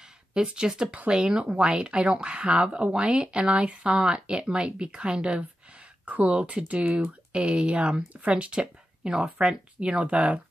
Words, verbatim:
It's just a plain white. I don't have a white, and I thought it might be kind of cool to do a um, French tip, you know, a French, you know, the